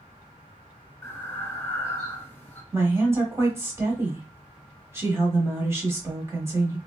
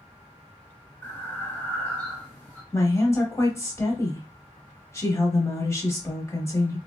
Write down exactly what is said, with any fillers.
My hands are quite steady. She held them out as she spoke and said,